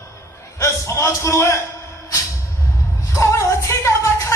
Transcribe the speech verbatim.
समाज को